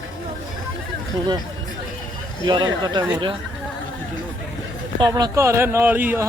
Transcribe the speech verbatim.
ਹੁਣ ਗਿਆਰਾਂ ਦਾ ਟਾਈਮ ਹੋ ਰਿਹਾ। ਆਪਣਾ ਘਰ ਹੈ ਨਾਲ ਹੀ ਆ।